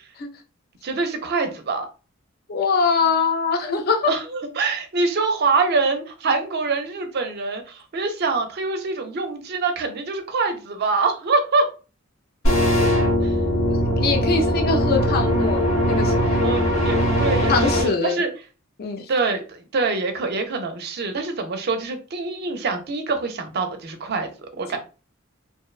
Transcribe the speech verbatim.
绝对是筷子吧？哇，你说华人、韩国人、日本人，我就想它又是一种用具，那肯定就是筷子吧？也可以是那个喝汤的那个什么，也对，汤匙，但是。嗯，对对，也可也可能是，但是怎么说，就是第一印象，第一个会想到的就是筷子，我感。